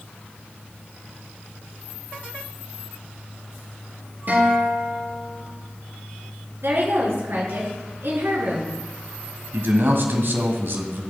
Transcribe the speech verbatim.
There he goes, cried Dick. In her room. He denounced himself as a